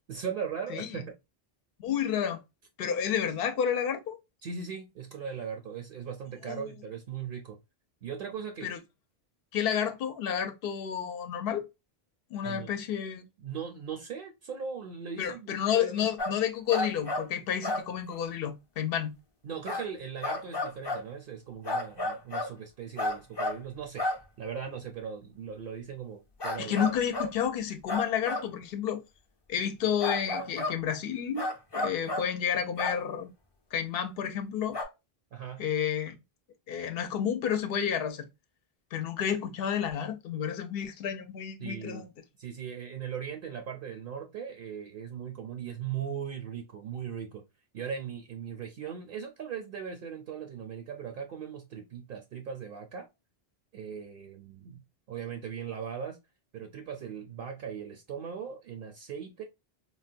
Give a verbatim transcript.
¿Suena raro? Sí, muy raro. Pero ¿es de verdad cola de lagarto? Sí, sí, sí, es cola de lagarto. Es, es bastante caro, Oh, pero es muy rico. Y otra cosa pero que ¿qué lagarto? ¿Lagarto normal? Una al- especie. no, no sé, solo le Pero, dicen pero no, no, lagarto. no de cocodrilo, porque hay países que comen cocodrilo, caimán. No, creo que el, el lagarto es diferente, ¿no? Es, es como una, una, una subespecie de los cocodrilos. No sé, la verdad no sé, pero lo, lo dicen como cola Es de que nunca lagarto. había escuchado que se coma el lagarto. Por ejemplo, he visto eh, que, que en Brasil eh, pueden llegar a comer caimán, por ejemplo. Ajá. Eh, eh, no es común, pero se puede llegar a hacer. Pero nunca había escuchado de lagarto. Me parece muy extraño, muy, muy Sí, interesante. sí, sí, e- en el oriente, en la parte del norte, eh, es muy común y es muy rico, muy rico. Y ahora en mi, en mi región, eso tal vez debe ser en toda Latinoamérica, pero acá comemos tripitas, tripas de vaca, eh, obviamente bien lavadas, pero tripas de vaca y el estómago en aceite.